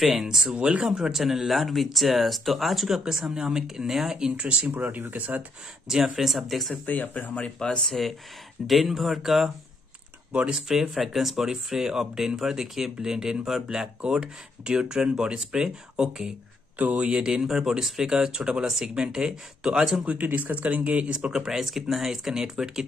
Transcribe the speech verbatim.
Friends welcome to our channel learn with जस। तो आ चुके आपके सामने हम एक नया इंटरेस्टिंग प्रोडक्ट रिव्यू के साथ। जी हाँ फ्रेंड्स, आप देख सकते हैं यहाँ पर हमारे पास है डेनवर का body spray, fragrance body spray of Denver. देखिए Denver black code deodorant body spray. Okay, तो ये डेनवर बॉडी स्प्रे का छोटा वाला सेगमेंट है। तो आज हम क्विकली डिस्कस करेंगे इस प्रोडक्ट का प्राइस कितना है, इसका नेट वेट कितना